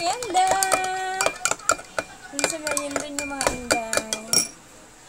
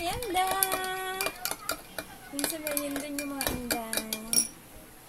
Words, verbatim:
Merienda. Ini sa merienda nyo mga inday.